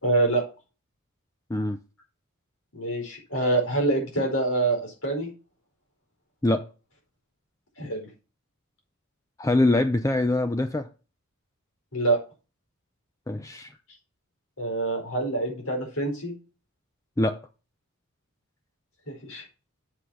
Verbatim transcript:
آآ لأ. إمم. ماشي. آآ هل البتاع ده أسباني؟ لأ. حلو. هل اللعيب بتاعي ده مدافع؟ لأ. ماشي. آآ هل اللعيب بتاعي ده فرنسي؟ لأ. ماشي.